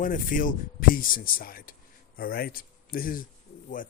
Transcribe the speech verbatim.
want to feel peace inside. All right, this is what